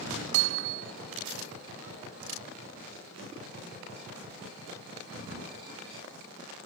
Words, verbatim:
(no speech)